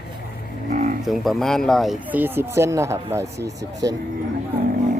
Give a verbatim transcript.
สูงประมาณร้อยสี่สิบเซนนะครับร้อยสี่สิบเซน